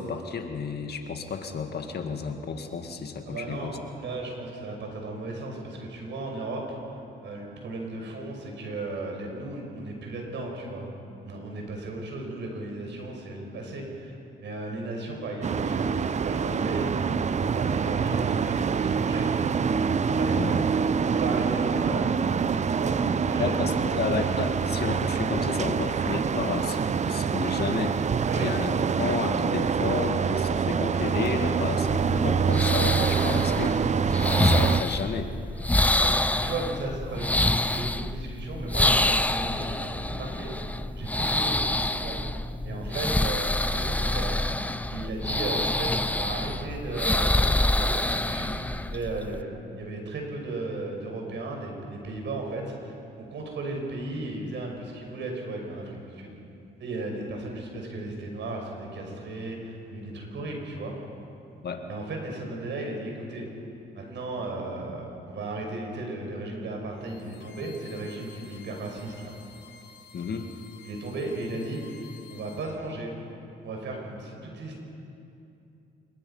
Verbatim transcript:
partir, mais je pense pas que ça va partir dans un bon sens si ça Bah continue comme ça. non, là je pense que ça va partir dans le mauvais sens parce que tu vois en Europe, euh, le problème de fond c'est que euh, les- nous on n'est plus là-dedans, tu vois. On, on est passé à autre chose, nous la colonisation c'est le passé. Mais euh, les nations par exemple, tu vas trouver Là, parce que là, là, là, si on suit comme ça, ça va finir par si, si jamais j'ai un événement qui dépend, on se fait enterrer, on va se ça parce que ça s'arrêtera jamais. tu vois, mais ça c'est pas une discussion, mais moi j'ai discuté avec mon et en fait, euh, il a dit euh, en fait, arrêtez de- Et, euh, il y avait très peu de- d'Européens, des, des Pays-Bas en fait, ont contrôlé le pays et ils faisaient un peu ce qu'ils voulaient, tu vois, en Afrique du Sud. Et il y a des personnes juste parce qu'elles étaient noires, elles se faisaient castrer, il y a eu des trucs horribles, tu vois. Ouais, Et en fait, Nelson Mandela, il a dit écoutez, maintenant, euh, on va arrêter, tu sais, le, le régime de l'apartheid, il est tombé, c'est le régime qui est hyper raciste, là. mhm, Il est tombé et il a dit on va pas se venger, on va faire comme si tout est